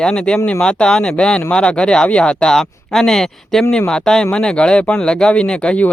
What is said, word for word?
અને તેમની માતા અને બહેન મારા ઘરે આવ્યા હતા અને તેમની માતાએ મને ગળે પણ લગાવીને કહ્યું